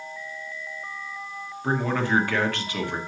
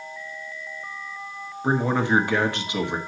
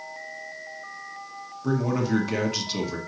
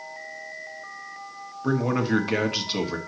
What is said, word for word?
Bring one of your gadgets over